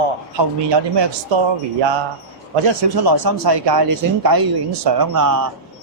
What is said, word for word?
後面有啲咩 story 啊，或者小出內心世界，你想解要影相啊，